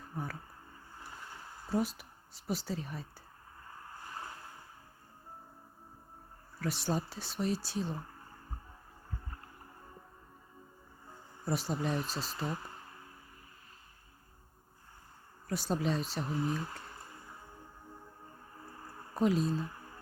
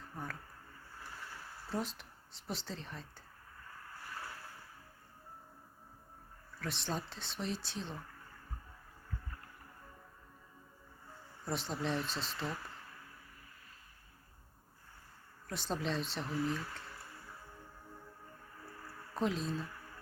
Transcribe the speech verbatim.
хмарок. Просто спостерігайте. Розслабте своє тіло. Розслабляються стопи, розслабляються гомілки, коліна,